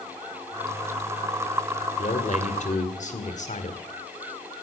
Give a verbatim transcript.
The old lady too seemed excited.